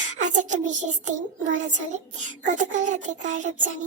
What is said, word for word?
আজ একটা বিশেষ দিন বলা চলে। গতকাল রাতে কার জানি